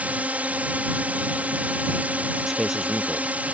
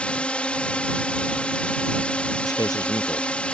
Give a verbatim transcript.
Soll ich das hinter?